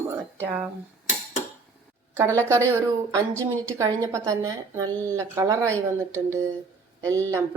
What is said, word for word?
മാറ്റാം. കടലക്കറി ഒരു അഞ്ച് മിനിറ്റ് കഴിഞ്ഞപ്പോൾ തന്നെ നല്ല കളറായി വന്നിട്ടുണ്ട്. എല്ലാം